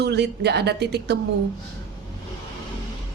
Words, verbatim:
sulit, nggak ada titik temu.